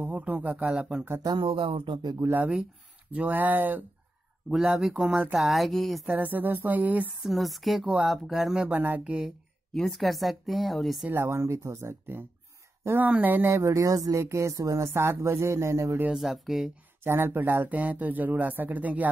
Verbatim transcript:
होठों का कालापन खत्म होगा, होठों पे गुलाबी जो है गुलाबी कोमलता आएगी। इस तरह से दोस्तों इस नुस्खे को आप घर में बना के यूज कर सकते हैं और इससे लाभान्वित हो सकते हैं। तो हम नए नए वीडियोस लेके सुबह में सात बजे नए नए वीडियोस आपके चैनल पर डालते हैं, तो जरूर आशा करते हैं कि